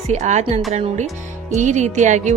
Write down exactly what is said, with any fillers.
ಆದ ನಂತರ ನೋಡಿ ಈ ರೀತಿಯಾಗಿ